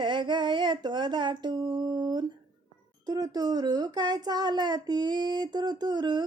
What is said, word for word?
ग येतो दाटून तुरु तुरु काय चालती तुरु तुरु